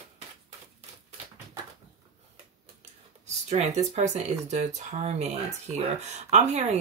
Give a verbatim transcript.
Strength. This person is determined here. I'm hearing